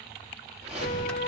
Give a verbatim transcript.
(no speech)